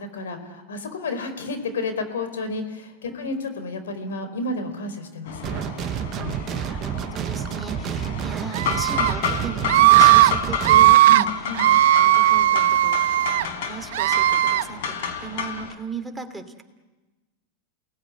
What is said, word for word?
だから、あそこまではっきり言ってくれた校長に、逆にちょっともうやっぱり今今でも感謝してます。ほんとですね。いや、進路を受けても、就職っていう風に、あの、日本とか詳しく教えてくださって、とってもあの興味深く聞か